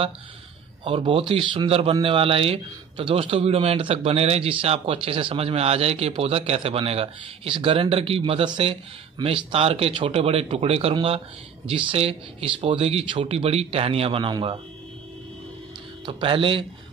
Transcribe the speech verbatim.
और बहुत ही सुंदर बनने वाला है ये। तो दोस्तों वीडियो में एंड तक बने रहें जिससे आपको अच्छे से समझ में आ जाए कि ये पौधा कैसे बनेगा। इस ग्राइंडर की मदद से मैं इस तार के छोटे बड़े टुकड़े करूंगा जिससे इस पौधे की छोटी बड़ी टहनियाँ बनाऊंगा। तो पहले